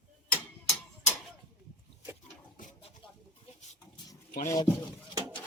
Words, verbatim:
પાણી